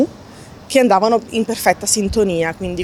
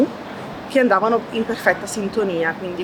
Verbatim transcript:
che andavano in perfetta sintonia, quindi